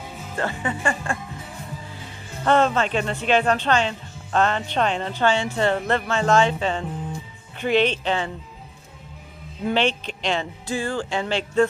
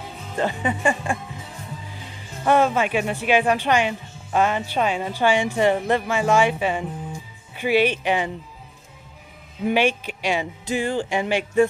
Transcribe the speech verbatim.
So oh my goodness, you guys, I'm trying. I'm trying. I'm trying to live my life and create and make and do and make this